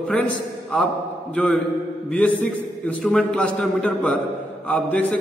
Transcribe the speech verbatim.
friends, आप जो B S six instrument cluster metre पर आप देख सकते